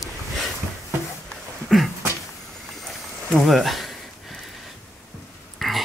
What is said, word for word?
Oh look,